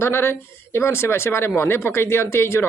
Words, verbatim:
धन एवं से मने पकई दियंती जो